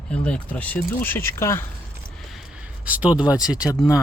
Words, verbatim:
електросідушечка, сто двадцять одна